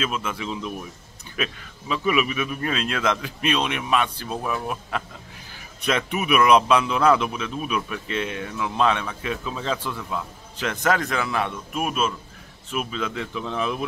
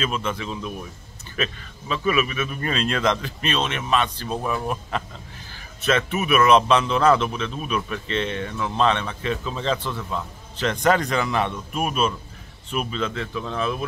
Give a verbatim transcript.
da secondo voi? Ma quello più di due milioni gli dà tre milioni al massimo. Cioè Tudor l'ho abbandonato pure Tudor perché è normale, ma che, come cazzo si fa? Cioè Sarri sarà nato, Tudor subito ha detto che è nato pure